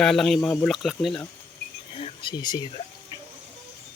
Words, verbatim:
Kaya lang yung mga bulaklak nila, sisira.